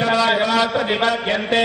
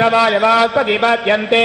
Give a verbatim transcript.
वास्पतिपद्यन्ते